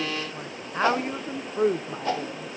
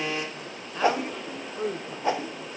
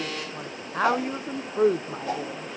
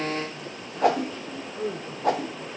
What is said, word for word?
how you can improve my business.